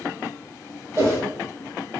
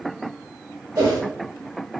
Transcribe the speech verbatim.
(no speech)